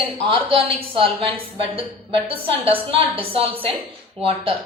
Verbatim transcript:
in organic solvents but, but the sun does not dissolve in water.